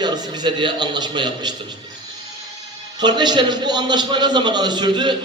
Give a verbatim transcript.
yarısı bize diye anlaşma yapmıştır. Kardeşlerim, bu anlaşma ne zaman kadar sürdü?